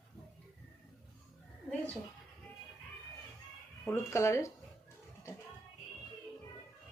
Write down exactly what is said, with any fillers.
দেখেছো হলুদ কালারের।